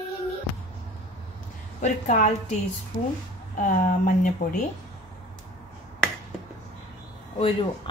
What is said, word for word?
ഒരു കാൽ ടീസ്പൂൺ മഞ്ഞൾപ്പൊടി, ഒരു